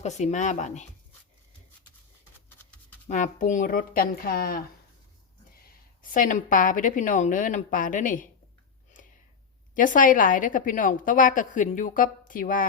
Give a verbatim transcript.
ก็สิมาบาดนี้มาปรุงรสกันค่ะใส่น้ำปลาไปด้วยพี่น้องเด้อน้ำปลาเด้อนี่อย่าใส่หลายเด้อค่ะพี่น้องแต่ว่าก็ขึ้นอยู่กับที่ว่า